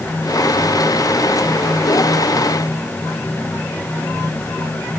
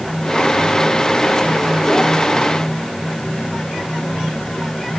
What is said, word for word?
(no speech)